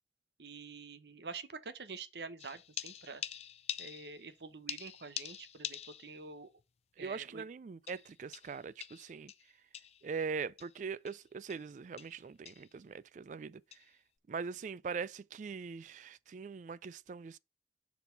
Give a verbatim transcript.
E eu acho importante a gente ter amizades, assim, pra é, evoluírem com a gente. Por exemplo, eu tenho... Eu acho É, que não é nem métricas, cara. Tipo assim. É, porque eu, eu sei, eles realmente não têm muitas métricas na vida. Mas assim, parece que tem uma questão de